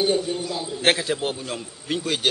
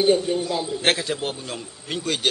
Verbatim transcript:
ndekete boobu ñoom biñ koy jël